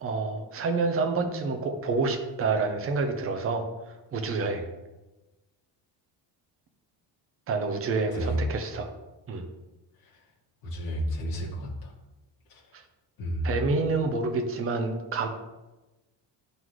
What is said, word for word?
어, 살면서 한 번쯤은 꼭 보고 싶다라는 생각이 들어서 우주여행. 나는 우주여행을 재밌네. 선택했어. 음. 우주여행 재밌을 것 같다. 음, 재미는 모르겠지만 각